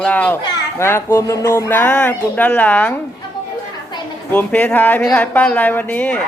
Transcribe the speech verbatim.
เรามากลุ่มหนุ่มๆนะกลุ่มด้านหลังกลุ่มเพทายเพทายปั้นอะไรวันนี้